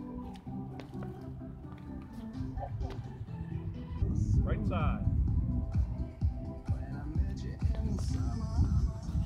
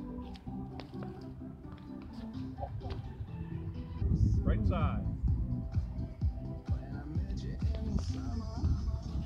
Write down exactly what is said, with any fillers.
Right side.